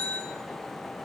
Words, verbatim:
(no speech)